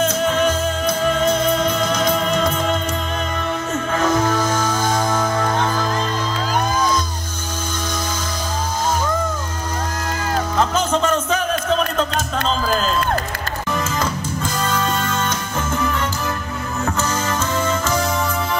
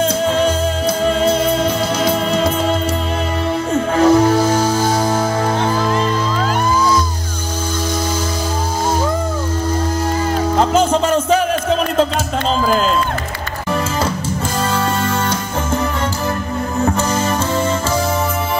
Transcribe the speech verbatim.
Aplauso para ustedes, qué bonito cantan, hombre.